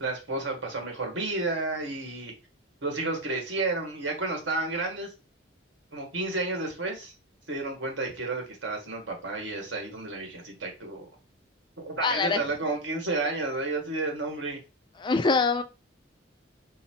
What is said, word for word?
la esposa pasó mejor vida y los hijos crecieron. Y ya cuando estaban grandes, como quince años después, se dieron cuenta de que era lo que estaba haciendo el papá. Y es ahí donde la virgencita actuó. Ah, la como quince años, ¿no? Y así de nombre.